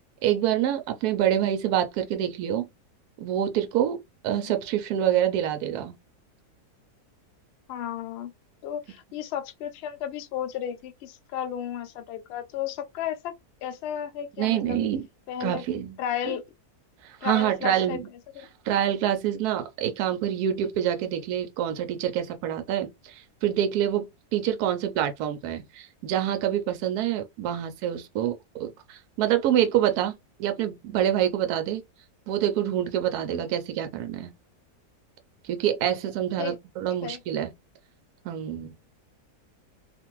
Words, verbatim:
एक बार ना अपने बड़े भाई से बात करके देख लियो, वो तेरे को सब्सक्रिप्शन वगैरह दिला देगा। हाँ, तो ये सब्सक्रिप्शन का भी सोच रही थी किसका लूं, ऐसा टाइप का। तो सबका ऐसा ऐसा है क्या, नहीं मतलब नहीं, पहले काफी। ट्रायल हाँ ट्रायल हाँ, क्लास ट्रायल टाइप का ऐसा कुछ? ट्रायल क्लासेस ना, एक काम कर, यूट्यूब पे जाके देख ले कौन सा टीचर कैसा पढ़ाता है। फिर देख ले वो टीचर कौन से प्लेटफॉर्म का है। जहाँ का भी पसंद है वहां से उसको, मतलब तू मेरे को बता या अपने बड़े भाई को बता दे, वो तेरे को ढूंढ के बता देगा कैसे क्या करना है। क्योंकि ऐसे समझाना ठीक थोड़ा है। मुश्किल है। हम